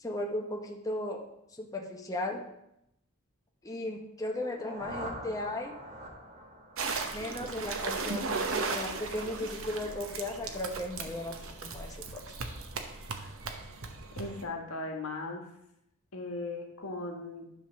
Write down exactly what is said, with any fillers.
se vuelve un poquito superficial. Y creo que mientras más gente hay, menos de la cuestión de pequeños círculos de confianza, creo que es medio bastante como exitoso. Exacto, además, eh, con